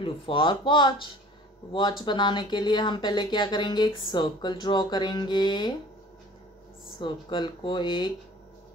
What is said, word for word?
For watch. Watch बनाने के लिए हम पहले क्या करेंगे, एक सर्कल ड्रॉ करेंगे। सर्कल को एक